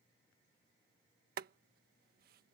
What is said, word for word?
(no speech)